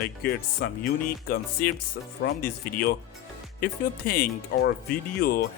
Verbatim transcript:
I get some unique concepts from this video. If you think our video